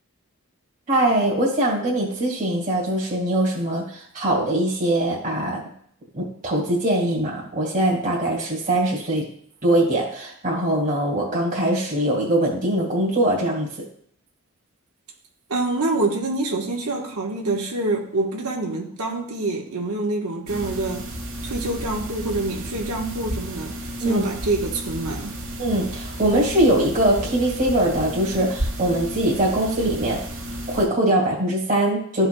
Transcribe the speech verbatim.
嗨，我想跟你咨询一下，就是你有什么好的一些啊，嗯投资建议吗？我现在大概是三十岁多一点，然后呢，我刚开始有一个稳定的工作，这样子。嗯，那我觉得你首先需要考虑的是，我不知道你们当地有没有那种专门的退休账户或者免税账户什么的，先要把嗯。这个存满。嗯，我们是有一个 KiwiSaver 的，就是我们自己在公司里面会扣掉百分之三，就